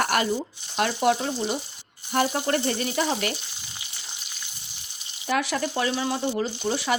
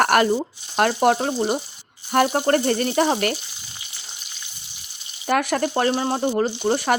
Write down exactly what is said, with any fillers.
আলু আর পটলগুলো হালকা করে ভেজে নিতে হবে। তার সাথে পরিমাণ মতো হলুদ গুঁড়ো, স্বাদ